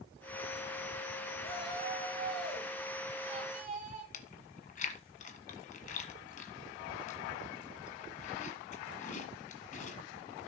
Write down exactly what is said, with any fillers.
(no speech)